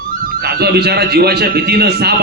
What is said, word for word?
काजवा बिचारा जीवाच्या भीतीनं साप